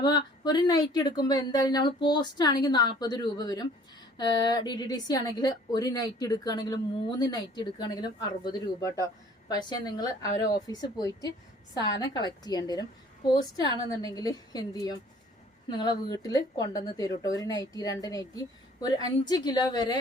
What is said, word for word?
അപ്പോൾ ഒരു നൈറ്റ് എടുക്കുമ്പോൾ എന്തായാലും നമ്മൾ പോസ്റ്റ് ആണെങ്കിൽ നാൽപ്പത് രൂപ വരും. ഡി ഡി ഡി സി ആണെങ്കിൽ ഒരു നൈറ്റ് എടുക്കുകയാണെങ്കിലും മൂന്ന് നൈറ്റ് എടുക്കുകയാണെങ്കിലും അറുപത് രൂപ കേട്ടോ. പക്ഷേ നിങ്ങൾ അവരെ ഓഫീസിൽ പോയിട്ട് സാധനം കളക്ട് ചെയ്യേണ്ടി വരും. പോസ്റ്റ് ആണെന്നുണ്ടെങ്കിൽ എന്ത് ചെയ്യും, നിങ്ങളെ വീട്ടിൽ കൊണ്ടുവന്ന് തരും കേട്ടോ. ഒരു നൈറ്റി രണ്ട് നൈറ്റി ഒരു അഞ്ച് കിലോ വരെ